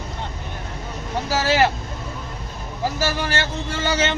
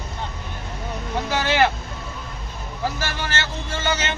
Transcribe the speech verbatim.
પંદર પંદર નો એક રૂપિયો લાગે.